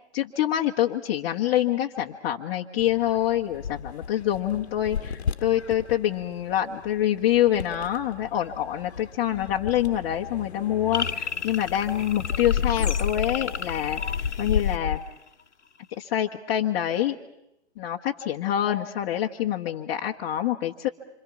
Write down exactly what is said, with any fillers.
Trước trước mắt thì tôi cũng chỉ gắn link các sản phẩm này kia thôi, kiểu sản phẩm mà tôi dùng không, tôi tôi tôi tôi bình luận, tôi review về nó, thấy ổn ổn là tôi cho nó gắn link vào đấy xong người ta mua. Nhưng mà đang mục tiêu xa của tôi ấy là coi như là sẽ xây cái kênh đấy nó phát triển hơn, sau đấy là khi mà mình đã có một cái sự